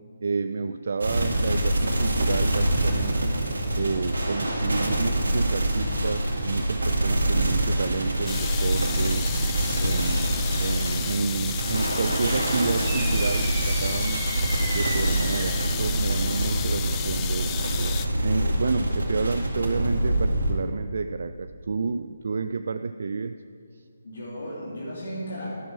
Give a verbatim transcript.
Eh, me gustaba la educación cultural, básicamente. Eh, conocí muchos artistas, muchas personas con mucho talento en deporte, en, en, en cualquier actividad cultural sacaban de su manera. Eso me llamó mucho la atención de eso. Eh, bueno, estoy hablando obviamente particularmente de Caracas. ¿Tú, tú en qué partes que vives? Yo, yo nací en Caracas.